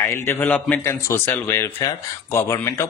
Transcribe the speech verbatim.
Child Development and Social Welfare, Government of